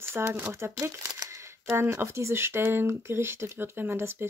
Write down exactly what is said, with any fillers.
sozusagen auch der Blick dann auf diese Stellen gerichtet wird, wenn man das Bild